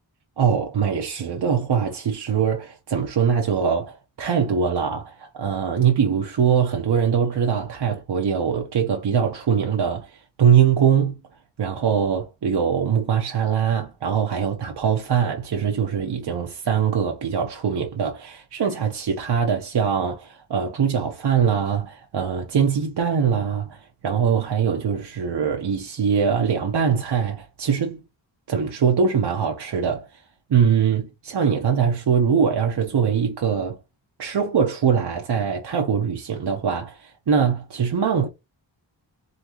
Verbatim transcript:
哦，美食的话，其实怎么说，那就太多了。呃，你比如说，很多人都知道泰国有这个比较出名的冬阴功，然后有木瓜沙拉，然后还有打泡饭，其实就是已经三个比较出名的。剩下其他的像呃猪脚饭啦，呃煎鸡蛋啦。然后还有就是一些凉拌菜，其实怎么说都是蛮好吃的。嗯，像你刚才说，如果要是作为一个吃货出来在泰国旅行的话，那其实曼谷。